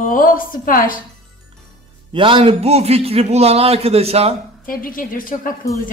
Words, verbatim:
Oh süper. Yani bu fikri bulan arkadaşa tebrik ediyoruz. Çok akıllıca.